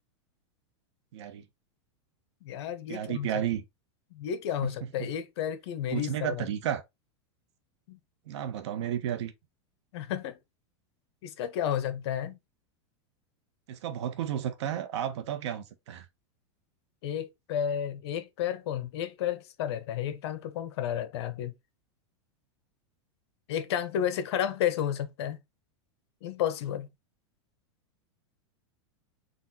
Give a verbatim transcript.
यारी। यार ये क्या प्यारी हो प्यारी। सकता ये क्या हो सकता है, एक पैर की मेरी पूछने का सवारी। तरीका। नाम बताओ मेरी प्यारी। इसका क्या हो सकता है? इसका बहुत कुछ हो सकता है, आप बताओ क्या हो सकता है। एक पैर, एक पैर कौन, एक पैर किसका रहता है, एक टांग पे कौन खड़ा रहता है आखिर? एक टांग पे वैसे खड़ा कैसे हो सकता है? इम्पॉसिबल।